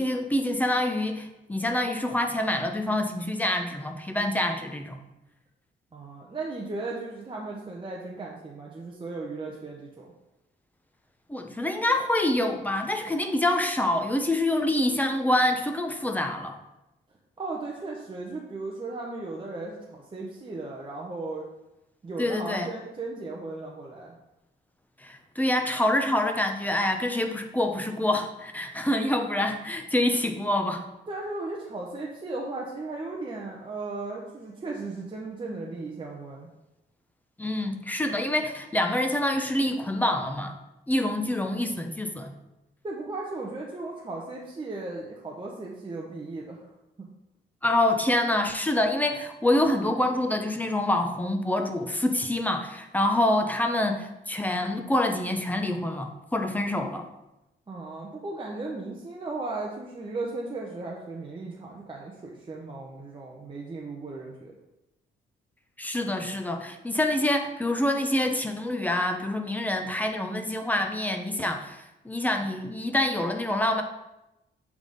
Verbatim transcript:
毕毕竟相当于你相当于是花钱买了对方的情绪价值嘛，陪伴价值这种。啊，那你觉得就是他们存在真感情吗？就是所有娱乐圈这种？我觉得应该会有吧，但是肯定比较少，尤其是又利益相关，这就更复杂了。哦，对，确实，就比如说他们有的人是炒 C P 的，然后有对对的好像对。真真结婚了，后来。对呀，吵着吵着感觉，哎呀，跟谁不是过不是过，要不然就一起过吧。但是我觉得炒 C P 的话，其实还有点呃，就是确实是真正的利益相关。嗯，是的，因为两个人相当于是利益捆绑了嘛，一荣俱荣，一损俱损。对，不过而且我觉得这种炒 C P 好多 C P 都 B E 的。哦天呐，是的，因为我有很多关注的就是那种网红博主夫妻嘛，然后他们全过了几年全离婚了，或者分手了。嗯，不过感觉明星的话，就是娱乐圈确实还是名利场，就感觉水深嘛。我们这种没进入过的人觉得。是的，是的，你像那些，比如说那些情侣啊，比如说名人拍那种温馨画面，你想，你想你一旦有了那种浪漫。